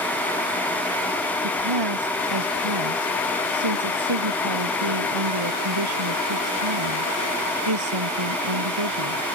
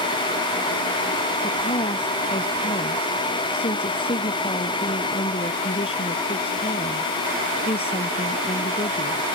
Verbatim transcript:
The past, as past, since it signifies the under a condition of fixed time, is something individual.